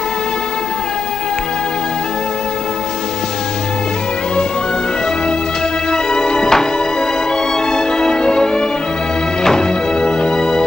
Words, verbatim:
(no speech)